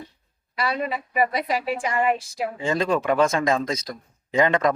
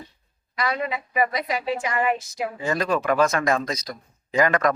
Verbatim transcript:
అవును, నాకు ప్రభాస్ అంటే చాలా ఇష్టం. ఎందుకు ప్రభాస్ అంటే అంత ఇష్టం? ఏమంటే